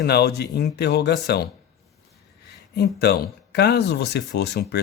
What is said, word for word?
sinal de interrogação. Então, caso você fosse um